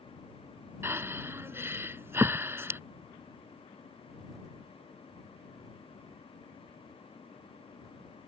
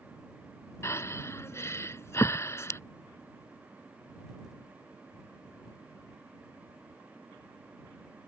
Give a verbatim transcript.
(no speech)